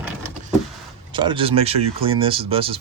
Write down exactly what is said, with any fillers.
Try to just make sure you clean this as best as